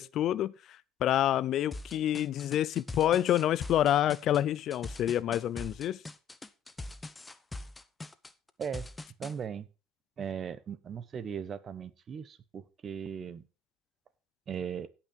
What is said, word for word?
estudo para meio que dizer se pode ou não explorar aquela região. Seria mais ou menos isso? É, também. É, não seria exatamente isso, porque é,